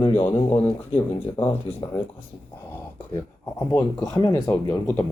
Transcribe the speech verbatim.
문을 여는 거는 크게 문제가 되진 않을 것 같습니다. 아, 그래요? 한번 그 화면에서 여는 것도